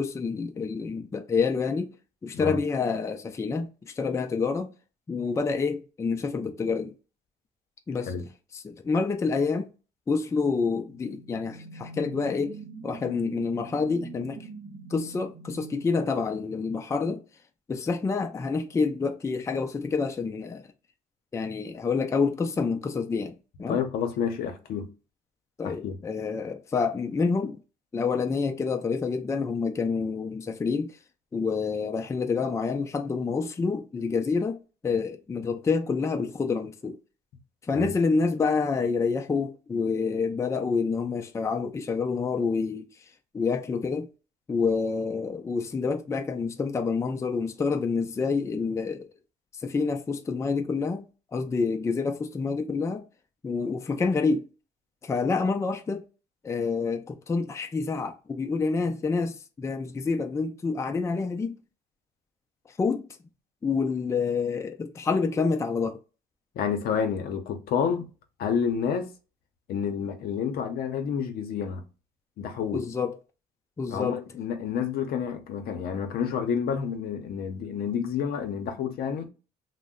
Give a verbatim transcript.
الفلوس ال- ال- المتبقيه له يعني، واشترى اه بيها سفينه واشترى بيها تجاره، وبدأ ايه انه يسافر بالتجاره دي. بس حلو. س- مرت الايام، وصلوا دي يعني. هحكي لك بقى ايه، واحنا من من المرحله دي احنا بنحكي قصه قصص كتيره تبع البحار ده. بس احنا هنحكي دلوقتي حاجه بسيطه كده، عشان يعني هقول لك اول قصه من القصص دي يعني. تمام. طيب خلاص ماشي، احكي طيب، احكي. آه فمنهم الاولانيه كده طريفه جدا. هم كانوا مسافرين ورايحين لاتجاه معين، لحد ما وصلوا لجزيره آه متغطيه كلها بالخضره من فوق. حلو. فنزل الناس بقى يريحوا، وبدأوا إن هم يشغلوا يشغلوا نار وي... وياكلوا كده. و... والسندباد بقى كان مستمتع بالمنظر، ومستغرب إن إزاي السفينة في وسط المايه دي كلها، قصدي الجزيرة في وسط المايه دي كلها، و... وفي مكان غريب. فلقى مرة واحدة آه، قبطان أحد يزعق وبيقول: يا ناس يا ناس، ده مش جزيرة، ده انتوا قاعدين عليها دي حوت، والطحالب اتلمت على ظهره. يعني ثواني، القبطان قال للناس ان الم... اللي انتوا قاعدين عليها دي مش جزيرة، ده حوت. بالظبط فهم بالظبط. الن- الناس دول كانوا كان يعني ما كانوش واخدين بالهم ان ان دي ان دي جزيرة، ان ده حوت يعني.